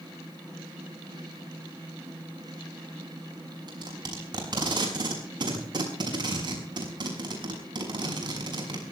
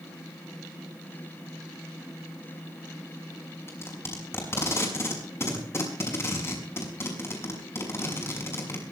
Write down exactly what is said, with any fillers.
(no speech)